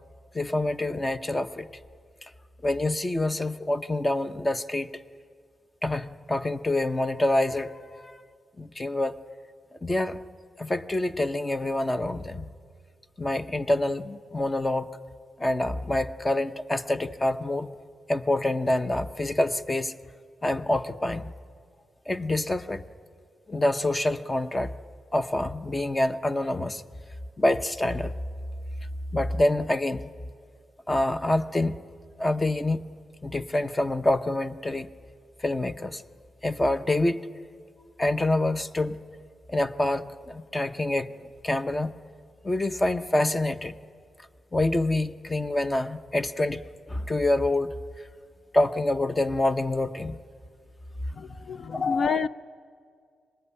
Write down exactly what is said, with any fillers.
performative nature of it. When you see yourself walking down the street ta- talking to a monitorized chamber, they are effectively telling everyone around them. My internal monologue and uh, my current aesthetic are more important than the physical space I am occupying. It disrespects the social contract of uh, being an anonymous bystander. But then again, uh, are, they, are they any different from documentary filmmakers? If uh, David Attenborough stood in a park taking a camera, would you find fascinated? Why do we cring when uh, it's twenty-two-year-old talking about their morning routine? Well,